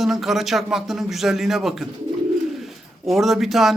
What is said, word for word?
Kara çakmaklının güzelliğine bakın. Orada bir tane